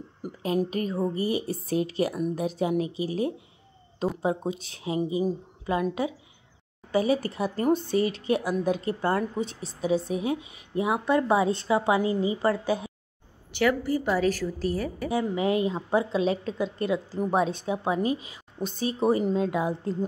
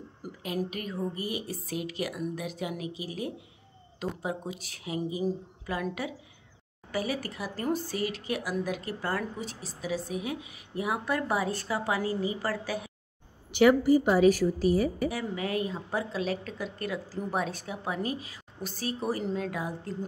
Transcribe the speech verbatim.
Entry होगी इस set के अंदर जाने के लिए। तो ऊपर कुछ हैंगिंग प्लांटर, पहले दिखाती हूँ सेट के अंदर के प्लांट कुछ इस तरह से हैं। यहाँ पर बारिश का पानी नहीं पड़ता है, जब भी बारिश होती है मैं यहाँ पर कलेक्ट करके रखती हूँ बारिश का पानी, उसी को इनमें डालती हूँ